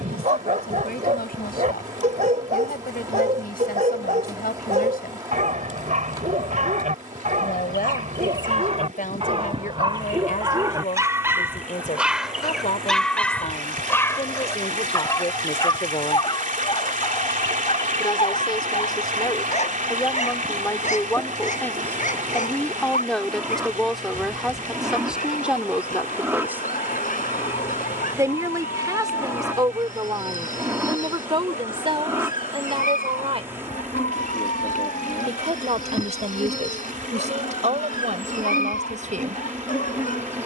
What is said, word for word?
It's a great emotional shock. You had better let me send someone to help you nurse him. Well, well, it seems you're bound to have your own way as usual, Lucy answered, half laughing, half sighing. Then resumed her talk with Mister Travilla. But as I says to Missus Merritt, a young monkey might do wonderful things, and we all know that Mister Bolsover has kept some strange animals about the place. They merely pass things over the line. They never go themselves, and that is all right. He could not understand Eustace, who seemed all at once to have lost his fear.